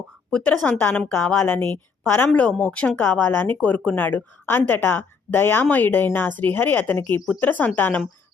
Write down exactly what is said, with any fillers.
పుత్ర సంతానం కావాలని, పరంలో మోక్షం కావాలని కోరుకున్నాడు. అంతటా దయామయుడైన శ్రీహరి అతనికి పుత్ర సంతానం